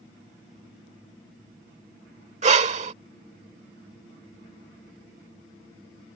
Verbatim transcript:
(no speech)